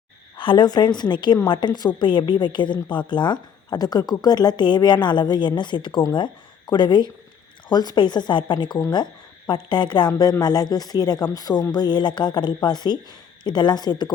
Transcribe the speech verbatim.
Hello friends, இன்றைக்கி mutton soup எப்படி வைக்கிறதுன்னு பார்க்கலாம். அதுக்கு குக்கரில் தேவையான அளவு எண்ணெய் சேர்த்துக்கோங்க. கூடவே ஹோல் ஸ்பைசஸ் ஆட் பண்ணிக்கோங்க. பட்டை, கிராம்பு, மிளகு, சீரகம், சோம்பு, ஏலக்காய், கடல்பாசி இதெல்லாம் சேர்த்துக்கோங்க.